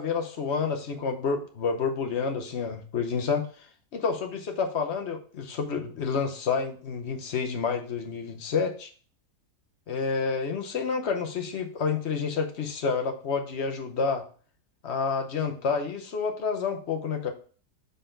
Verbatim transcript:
vi ela suando assim, com a bor- borbulhando assim, a coisinha, sabe? Então, sobre isso que você está falando, eu- eu- sobre ele lançar em, em vinte e seis de maio de dois mil e vinte e sete, é, eu não sei não, cara, não sei se a inteligência artificial ela pode ajudar a adiantar isso ou atrasar um pouco, né, cara?